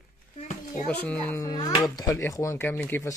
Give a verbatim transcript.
وباش نوضحوا الاخوان كاملين كيفاش